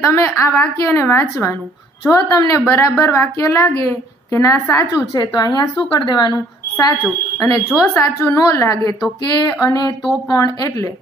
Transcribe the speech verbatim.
તમે આ વાક્યને વાંચવાનું, જો તમને બરાબર વાક્ય લાગે કે ના સાચું છે તો અહીંયા શું કરી દેવાનું, સાચું, અને જો સાચું ન લાગે તો કે અને તો પણ એટલે